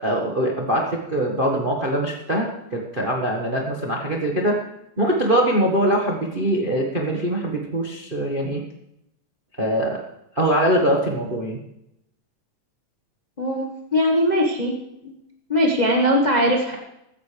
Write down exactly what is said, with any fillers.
آآ أبعت لِك بعض المواقع اللي أنا شُفتها، كانت عاملة إعلانات مثلًا على حاجات زي كده، ممكن تجرّبي الموضوع لو حبيتيه آآ تكمّلي فيه، ما حبيتيهوش يعني آآ أو على الأقل جرّبتِ الموضوع يعني. إمم، يعني ماشي، ماشي، يعني لو أنت عارف ح